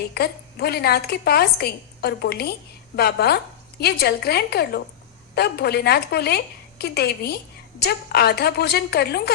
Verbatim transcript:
लेकर भोलेनाथ के पास गई और बोली, बाबा ये जल ग्रहण कर लो। तब भोलेनाथ बोले कि देवी, जब आधा भोजन कर लूंगा